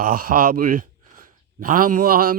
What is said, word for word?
아합을 나무함